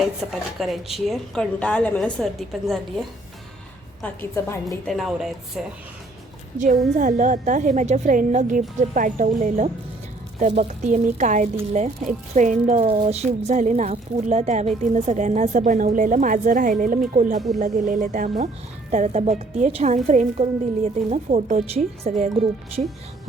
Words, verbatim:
चपाती करायची आहे. कंटाळा आला मला, सर्दी पण झाली आहे. बाकीचं भांडी त्यांना आवरायचं आहे. जेवण झालं आता. हे माझ्या फ्रेंडनं गिफ्ट पाठवलेलं, तर बघते मी काय दिलं आहे. एक फ्रेंड शिफ्ट झाली नागपूरला, त्यावेळी तिनं सगळ्यांना असं बनवलेलं. माझं राहिलेलं, मी कोल्हापूरला गेलेले त्यामुळं. तर आता बघते छान फ्रेम करून दिली आहे तिनं फोटोची, सगळ्या ग्रुपची.